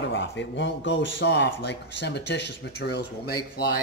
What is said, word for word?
off. It won't go soft like cementitious materials will make fly